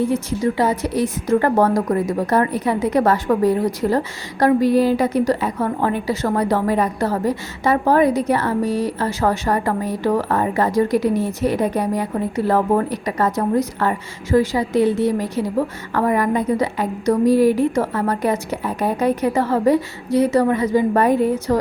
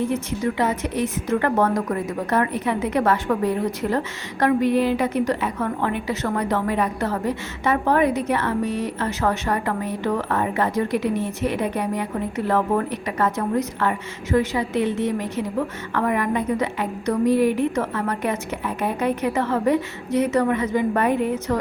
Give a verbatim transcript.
এই যে ছিদ্রটা আছে এই ছিদ্রটা বন্ধ করে দেবো, কারণ এখান থেকে বাষ্প বের হচ্ছিল, কারণ বিরিয়ানিটা কিন্তু এখন অনেকটা সময় দমে রাখতে হবে। তারপর এদিকে আমি শসা, টমেটো আর গাজর কেটে নিয়েছি। এটাকে আমি এখন একটি লবণ, একটা কাঁচামরিচ আর সরিষার তেল দিয়ে মেখে নেব। আমার রান্না কিন্তু একদমই রেডি। তো আমাকে আজকে একা একাই খেতে হবে, যেহেতু আমার হাজব্যান্ড বাইরে। সো